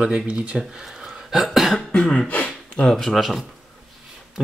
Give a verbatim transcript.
jak widzicie. O, przepraszam.